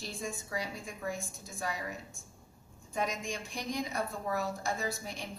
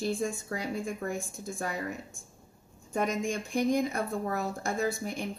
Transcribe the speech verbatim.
Jesus, grant me the grace to desire it, that in the opinion of the world others may increase